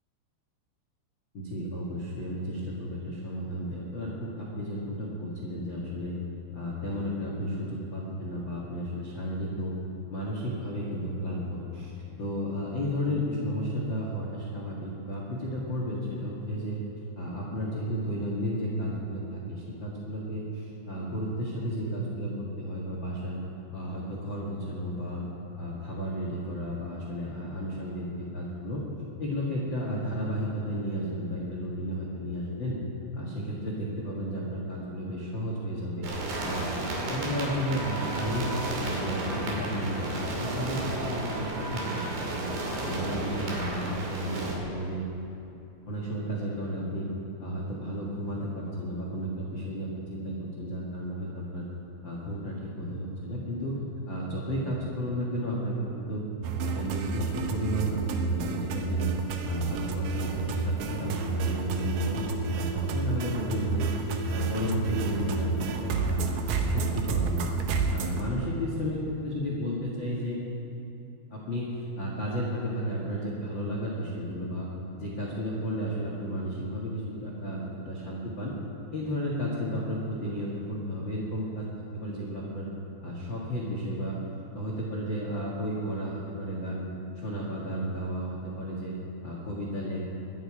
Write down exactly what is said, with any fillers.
জি, অবশ্যই আমি চেষ্টা করব একটা সমাধান দেওয়ার। আর আপনি যেরকমটা বলছিলেন যে আসলে আ তেমন একটা আপনি সুযোগ পাচ্ছেন না বা আপনি আসলে শারীরিক ও মানসিকভাবে কিন্তু ক্লান্ত। তো আ এই ধরনের সমস্যাটা হওয়াটা স্বাভাবিক। তো আপনি যেটা করবেন সেটা হচ্ছে যে আ আপনার যেহেতু দৈনন্দিন যে কাজগুলো থাকে সে কাজগুলোকে আ গুরুত্বের সাথে যে কাজগুলো করতে হয় বা বাসার আ হয়তো ঘর গোছানো বা আ খাবার রেডি করা বা আসলে আ আনুষঙ্গিক যে কাজগুলো এগুলোকে একটা আ ধারাবাহিকতায় নিয়ে আসবেন বা একটা রুটিনে হয়তো নিয়ে আসলেন। আ সেক্ষেত্রে দেখতে পাবেন যে আপনার কাজগুলো বেশ সহজ হয়ে যাবে। অনেক সময় কাজের কারণে আপনি আ হয়তো ভালো ঘুমাতে পারছেন না বা কোনো একটা বিষয় নিয়ে আপনি চিন্তা করছেন যার কারণে হয়তো আপনার আ ঘুমটা ঠিকমতো হচ্ছে না। কিন্তু আ যতই কাজ করুন না কেন আপনাকে কিন্তু একটা নির্দিষ্ট পরিমাণ ঘুম দরকার যেটা দিয়ে আ আপনার মানসিক স্বাস্থ্যটা তাহলে হবে কি যে আ পরবর্তী জীবনে আপনি শক্তি পাবেন। আর মানসিক বিশ্রামের ক্ষেত্রে যদি বলতে চাই যে আপনি আ কাজের ফাঁকে, ফাঁকে আপনার যে ভালো লাগার বিষয়গুলো বা যে কাজগুলো করলে আসলে আপনি মানসিকভাবে কিছুটা আ কিছুটা শান্তি পান, এই ধরনের কাজ কিন্তু আপনার প্রতিনিয়ত করতে হবে। এরকম কাজ থাকতে পারে যেগুলো আপনার আ শখের বিষয় বা হইতে পারে যে আ বই পড়া, হতে পারে গান শোনা বা গান গাওয়া, হতে পারে যে আ কবিতা লেখা।